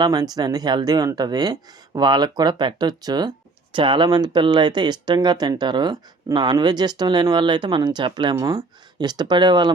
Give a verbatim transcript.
చాలా మంచిదండి, హెల్తీ ఉంటుంది, వాళ్ళకి కూడా పెట్టొచ్చు. చాలామంది పిల్లలైతే ఇష్టంగా తింటారు. నాన్ వెజ్ ఇష్టం లేని వాళ్ళైతే మనం చెప్పలేము. ఇష్టపడే వాళ్ళ